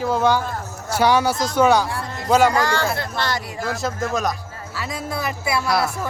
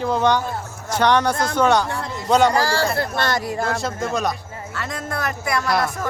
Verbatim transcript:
बाबा छान असं सोहळा बोला, मौली दोन शब्द बोला. आनंद वाटते आम्हाला.